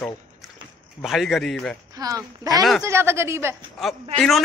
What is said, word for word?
सकते हो, भाई गरीब है, हाँ, बहन उससे ज्यादा गरीब है। अब इन्होंने